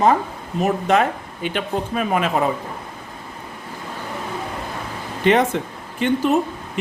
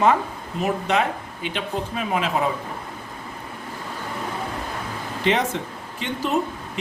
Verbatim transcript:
মান মোট দায়, এটা প্রথমে মনে করা হতো, ঠিক আছে। কিন্তু